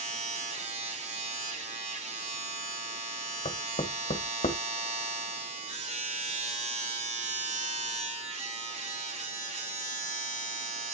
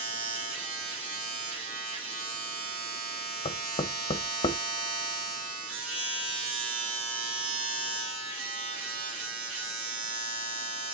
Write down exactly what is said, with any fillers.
(no speech)